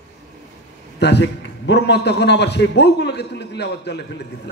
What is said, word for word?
তা সে ব্রহ্মা তখন আবার সেই বউগুলোকে তুলে তুলে আবার জলে ফেলে দিত।